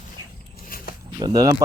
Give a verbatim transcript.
Ganda ng